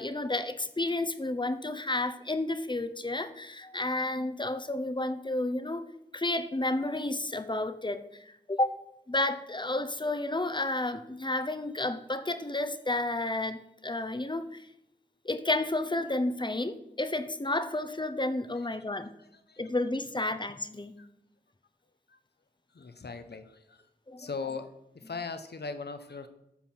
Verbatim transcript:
you know the experience we want to have in the future, and also we want to you know create memories about it. But also you know uh, having a bucket list that uh, you know it can fulfill, then fine. If it's not fulfilled, then oh my god, it will be sad actually. Exactly. So if I ask you like one of your